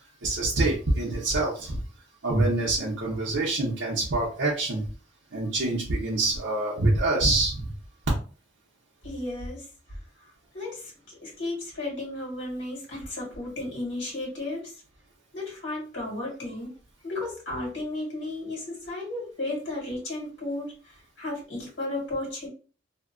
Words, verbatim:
is a state in itself. Awareness and conversation can spark action, and change begins uh, with us. Yes, let's k- keep spreading awareness and supporting initiatives that fight poverty because ultimately a society where the rich and poor have equal opportunity